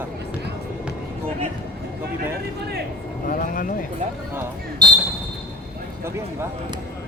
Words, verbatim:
Gobi? Gobi ba yan? Parang ano eh. Oo. Gobi yan, di ba?